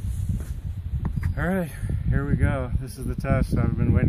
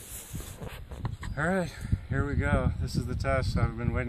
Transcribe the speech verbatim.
All right, here we go. This is the test I've been waiting